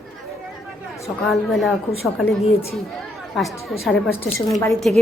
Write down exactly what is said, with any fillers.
সকালবেলা খুব সকালে গিয়েছি, পাঁচটা সাড়ে পাঁচটার সময় বাড়ি থেকে